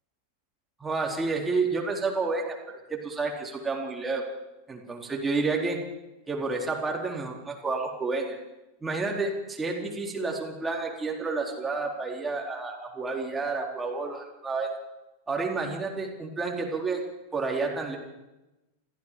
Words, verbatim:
Joder, sí, es que yo pensé Boveñas, pero es que tú sabes que eso queda muy lejos. Entonces yo diría que, que por esa parte mejor nos jugamos Coveñas. Imagínate, si es difícil hacer un plan aquí dentro de la ciudad para ir a, a- a jugar billar, a jugar bolos, alguna vez. Ahora imagínate un plan que toque por allá tan lejos.